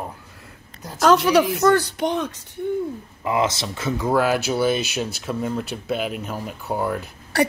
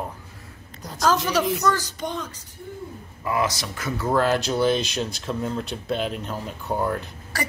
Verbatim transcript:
That's oh, amazing. For the first box, too. Awesome. Congratulations. Commemorative batting helmet card. I